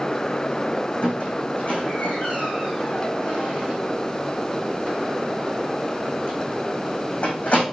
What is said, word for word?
(no speech)